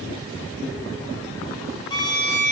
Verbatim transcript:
(no speech)